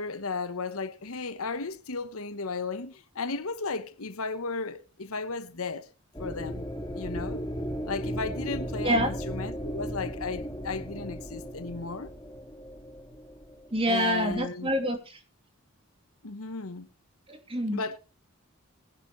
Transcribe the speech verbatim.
that was like, "Hey, are you still playing the violin?" And it was like if I were if I was dead for them, you know? Like if I didn't play an Yeah. instrument, it was like I I didn't exist anymore. Yeah, that's And horrible. mhm. but